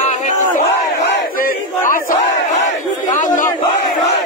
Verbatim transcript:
है